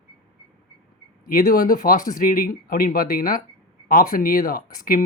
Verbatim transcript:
எது வந்து fastest reading அப்படின்னு பார்த்தீங்கன்னா ஆப்ஷன் ஏ தான், ஸ்கிம்